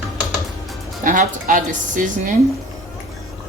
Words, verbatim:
I have to add the seasoning.